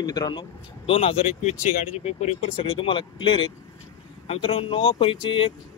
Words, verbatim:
मित्रांनो दोन हजार एकवीस ची गाडीचे पेपर पेपर सगळे तुम्हाला क्लिअर आहेत मित्रांनो। ऑफरची एक